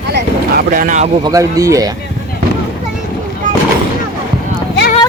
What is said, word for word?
આપણે આને આગું ભગાવી દઈએ.